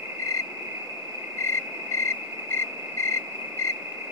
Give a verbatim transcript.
(no speech)